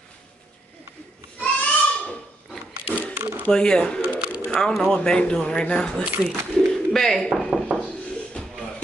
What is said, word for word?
But yeah, I don't know what Bae doing right now. Let's see. Bae.